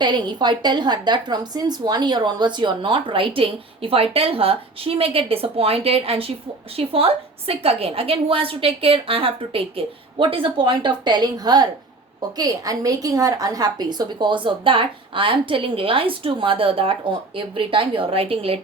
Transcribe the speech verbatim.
telling, if I tell her that from since one year onwards you are not writing, if I tell her, she may get disappointed and she she fall sick again. Again, who has to take care? I have to take care. What is the point of telling her? Okay, and making her unhappy. So because of that, I am telling lies to mother that oh, every time you are writing letter